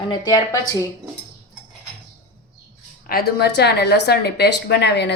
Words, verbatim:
અને ત્યાર પછી આદુ મરચાં અને લસણની પેસ્ટ બનાવી અને